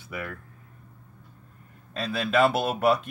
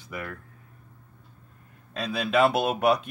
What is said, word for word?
there. And then down below Bucky,